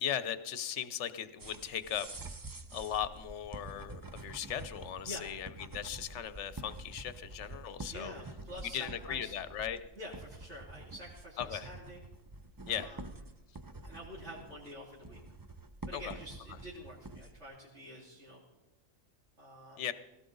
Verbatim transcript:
Yeah, that just seems like it would take up a lot more of your schedule, Yeah. honestly. I mean, that's just kind of a funky shift in general, so Yeah, plus you didn't agree to sacrifice that, right? yeah, for for sure. I sacrificed my Okay. Saturday, Yeah. um, and I would have one day off in the week. But Okay, again, just it okay. didn't work for me. I tried to be as, you know, uh Yeah.